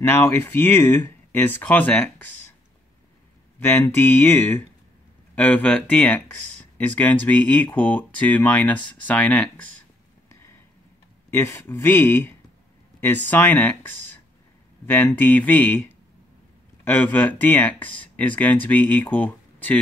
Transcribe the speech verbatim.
Now if u is cos x, then du over dx is going to be equal to minus sine x. If v is sine x, then dv over dx is going to be equal